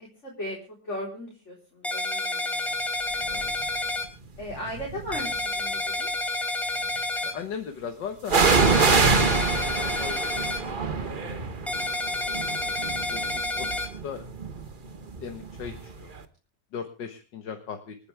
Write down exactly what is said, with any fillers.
E tabii çok yorgun düşüyorsundur eminim. E, ailede var mı sizin de durum? Annem de biraz var da. Demlik çay içiyor. dört beş fincan kahve içiyor.